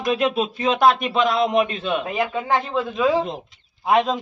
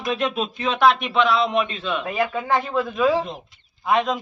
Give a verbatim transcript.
તો જો ધોતીઓ તાતી પર આવવા માંડ્યું છે તૈયાર કરી નાખ્યું બધું જોયું આ